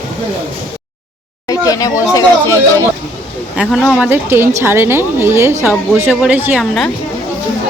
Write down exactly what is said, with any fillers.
ট্রেনে বসে গেছে, এখনো আমাদের ট্রেন ছাড়ে নেই, এই যে সব বসে পড়েছি আমরা।